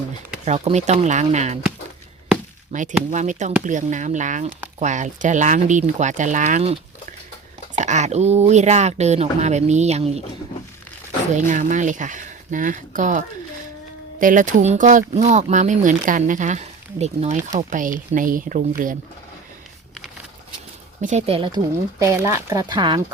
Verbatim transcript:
เราก็ไม่ต้องล้างนานหมายถึงว่าไม่ต้องเปลืองน้ำล้างกว่าจะล้างดินกว่าจะล้างสะอาดอุ้ยรากเดินออกมาแบบนี้อย่างสวยงามมากเลยค่ะนะก็แต่ละถุงก็งอกมาไม่เหมือนกันนะคะเด็กน้อยเข้าไปในโรงเรือนไม่ใช่แต่ละถุงแต่ละกระถาง